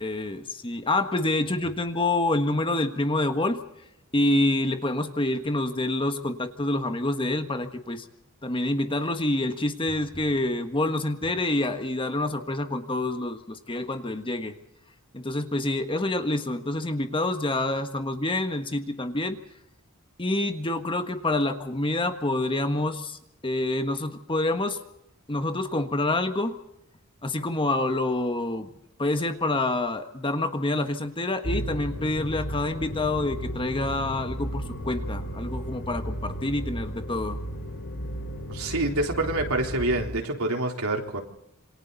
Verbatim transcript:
Eh, sí, ah, pues de hecho yo tengo el número del primo de Wolf y le podemos pedir que nos den los contactos de los amigos de él para que pues también invitarlos y el chiste es que Wolf no se entere y, a- y darle una sorpresa con todos los, los que hay cuando él llegue. Entonces pues sí, eso ya listo. Entonces invitados ya estamos bien, el City también. Y yo creo que para la comida podríamos, eh, nosotros, podríamos nosotros comprar algo, así como a lo puede ser para dar una comida a la fiesta entera y también pedirle a cada invitado de que traiga algo por su cuenta, algo como para compartir y tener de todo. Sí, de esa parte me parece bien. De hecho, podríamos quedar con